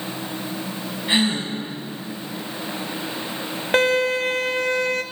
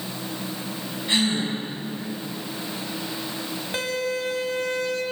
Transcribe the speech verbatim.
(no speech)